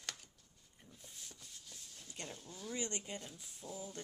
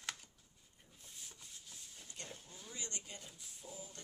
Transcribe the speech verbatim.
and get it really good and folded